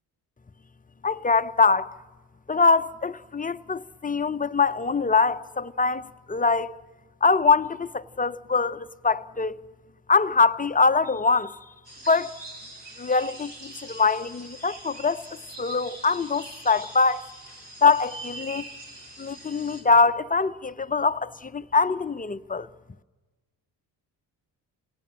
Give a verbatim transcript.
I get that because it feels the same with my own life. Sometimes, like, I want to be successful, respected, and happy all at once, but reality keeps reminding me that progress is slow and those setbacks that accumulate, making me doubt if I'm capable of achieving anything meaningful.